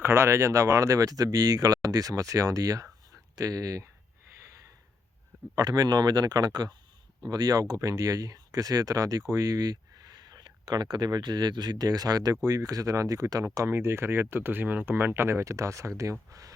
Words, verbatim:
ਖੜਾ ਰਹਿ ਜਾਂਦਾ ਵਾਹਣ ਦੇ ਵਿੱਚ, ਤੇ ਬੀਜ ਗਲਣ ਦੀ ਸਮੱਸਿਆ ਆਉਂਦੀ ਆ। ਤੇ ਅੱਠਵੇਂ ਨੌਵੇਂ ਦਿਨ ਕਣਕ ਵਧੀਆ ਉੱਗ ਪੈਂਦੀ ਹੈ ਜੀ। ਕਿਸੇ ਤਰ੍ਹਾਂ ਦੀ ਕੋਈ ਵੀ ਕਣਕ ਦੇ ਵਿੱਚ ਜੇ ਤੁਸੀਂ ਦੇਖ ਸਕਦੇ ਹੋ ਕੋਈ ਵੀ ਕਿਸੇ ਤਰ੍ਹਾਂ ਦੀ ਕੋਈ ਤੁਹਾਨੂੰ ਕਮੀ ਦੇਖ ਰਹੀ ਹੈ ਤਾਂ ਤੁਸੀਂ ਮੈਨੂੰ ਕਮੈਂਟਾਂ ਦੇ ਵਿੱਚ ਦੱਸ ਸਕਦੇ ਹੋ।